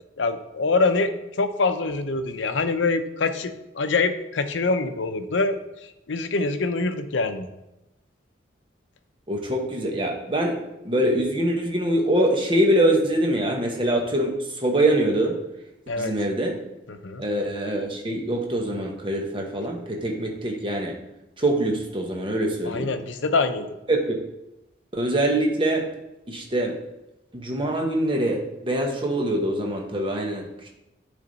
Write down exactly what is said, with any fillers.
Ya o ara ne çok fazla üzülürdün ya. Hani böyle kaçıp acayip kaçırıyorum gibi olurdu. Üzgün üzgün uyurduk yani. O çok güzel. Ya ben böyle üzgün üzgün uy- o şeyi bile özledim ya. Mesela atıyorum soba yanıyordu bizim Evet. evde. Hı hı. Ee, şey yoktu o zaman kalorifer falan. Petek metek yani çok lükstü o zaman öyle söyleyeyim. Aynen bizde de aynıydı. Evet. Özellikle işte Cuma günleri Beyaz Şov oluyordu o zaman tabii aynen.